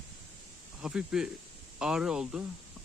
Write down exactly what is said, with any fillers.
Hafif bir ağrı oldu.